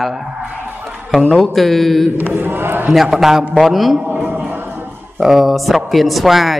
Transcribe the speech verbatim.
hằng nấu cứ nẹp đàm bón sọc kiền xoài